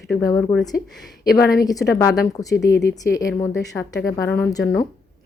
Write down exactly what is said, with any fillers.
সেটুকু ব্যবহার করেছি। এবার আমি কিছুটা বাদাম কুচি দিয়ে দিচ্ছি এর মধ্যে স্বাদটাকে বাড়ানোর জন্য।